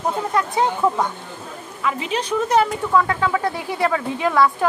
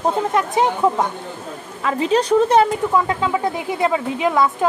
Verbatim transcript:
প্রথমে থাকছে খোপা। আর ভিডিও শুরুতে আমি একটু কন্ট্যাক্ট নাম্বারটা দেখিয়ে দিই, আবার ভিডিও লাস্টে